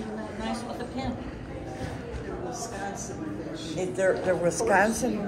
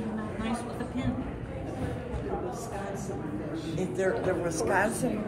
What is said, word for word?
Isn't that nice with a pin? They're Wisconsin. They're, they're Wisconsin.